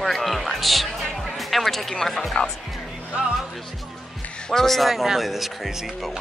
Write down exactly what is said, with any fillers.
or eat lunch. And we're taking more phone calls. What so are we doing now? So it's not normally this crazy, but when